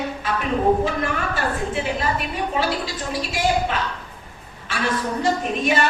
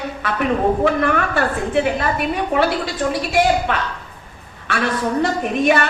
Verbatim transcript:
அப்படின்னு ஒவ்வொன்னா தான் செஞ்சது எல்லாத்தையுமே குழந்தைகிட்ட சொல்லிக்கிட்டே இருப்பா. ஆனா சொன்ன தெரியா